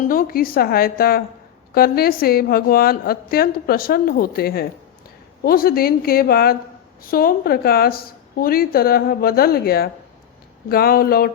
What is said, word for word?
बंदों की सहायता करने से भगवान अत्यंत प्रसन्न होते हैं। उस दिन के बाद सोम प्रकाश पूरी तरह बदल गया। गांव लौट